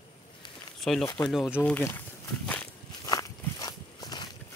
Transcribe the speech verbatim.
Soyloq poyloq жоқ екен.